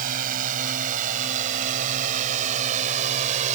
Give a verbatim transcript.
(no speech)